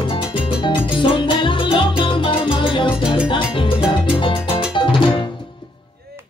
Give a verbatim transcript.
Son de la loma, mamá, yo Cartagena.